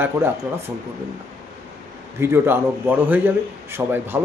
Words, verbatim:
দয়া করে আপনারা ফোন করবেন না, ভিডিওটা অনেক বড় হয়ে যাবে। সবাই ভালো